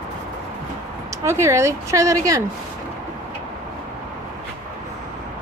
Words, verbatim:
Okay, Riley, try that again.